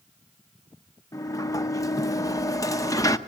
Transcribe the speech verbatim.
(no speech)